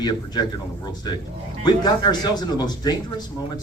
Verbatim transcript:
be projected on the world stage. We've gotten ourselves into the most dangerous moments